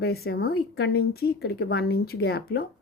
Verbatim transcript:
వేసాము. ఇక్కడి నుంచి ఇక్కడికి వన్ ఇంచ్ గ్యాప్లో